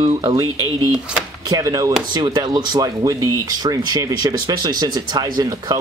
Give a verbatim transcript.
Elite eighty Kevin Owens. See what that looks like with the Extreme Championship, especially since it ties in the color.